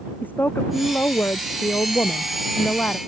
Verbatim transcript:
He spoke a few low words to the old woman, and the latter